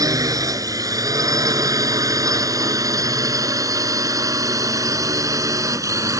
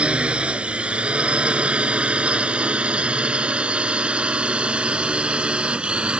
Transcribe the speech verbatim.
(no speech)